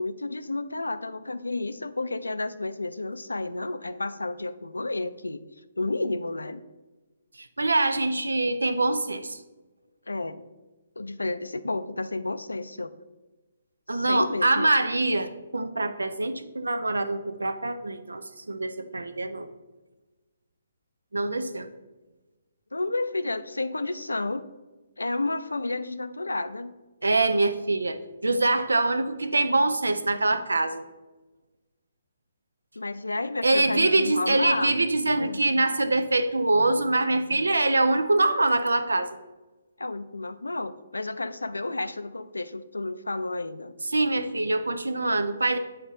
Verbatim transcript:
Muito desmantelada, eu nunca vi isso, porque Dia das Mães mesmo não sai, não. É passar o dia com mãe aqui, no mínimo, né? Mulher, a gente tem bom senso. É, o diferente desse ponto, tá sem bom senso. Não, a Maria comprar presente pro namorado do próprio mãe. Nossa, isso não desceu pra mim de novo. Não desceu. Não, minha filha, sem condição. É uma família desnaturada. É, minha filha. José Arthur é o único que tem bom senso naquela casa. Mas e aí, minha ele, filha, vive, diz, ele vive dizendo que nasceu defeituoso, mas minha filha, ele é o único normal naquela casa. É o único normal, mas eu quero saber o resto do contexto que tu não me falou ainda. Sim, minha filha, eu continuando. Pai,